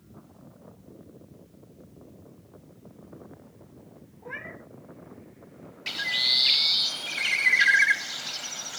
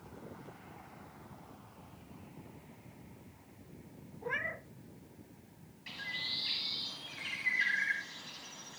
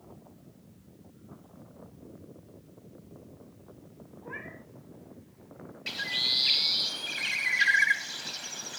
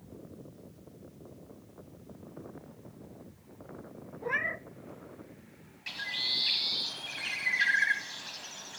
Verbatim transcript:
(no speech)